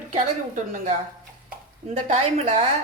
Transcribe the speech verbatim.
கிளறி விட்டுடணுங்க. இந்த டைமில்